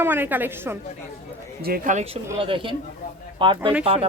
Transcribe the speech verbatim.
মানের কালেকশন, যে কালেকশনগুলো দেখেন পার্ট বাই পার্ট